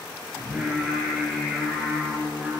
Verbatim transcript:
(no speech)